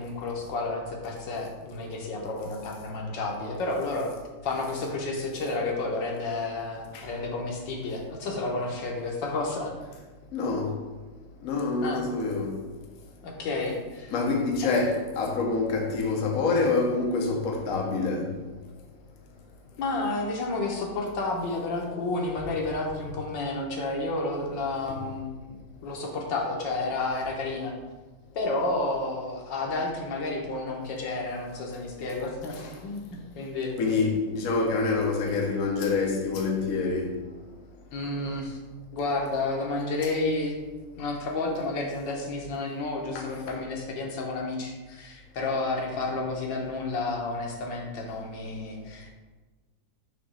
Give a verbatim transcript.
Comunque lo squalo in sé per sé non è che sia proprio una carne mangiabile, però loro fanno questo processo eccetera che poi lo rende, rende commestibile. Non so se la conoscevi questa cosa. No, no, non ah. lo sapevo. Ok. Ma quindi c'è, ha proprio un cattivo sapore o è comunque sopportabile? Ma diciamo che è sopportabile per alcuni, magari per altri un po' meno, cioè io lo, la, lo sopportavo, cioè era, era carina, però ad altri magari può non piacere, non so se mi spiego. Quindi... Quindi diciamo che non è una cosa che rimangeresti volentieri? Mm, guarda, la mangerei un'altra volta, magari se andassi in Islanda di nuovo, giusto per farmi l'esperienza con amici, però a rifarlo così da nulla onestamente non mi...